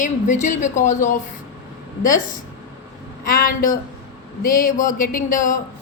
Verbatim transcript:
vigil because of this, and uh, they were getting the